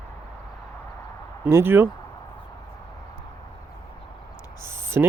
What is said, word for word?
Ne diyor? Snake